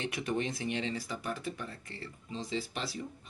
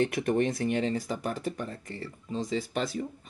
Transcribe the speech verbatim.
De hecho te voy a enseñar en esta parte para que nos dé espacio.